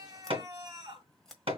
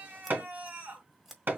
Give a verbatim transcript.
(no speech)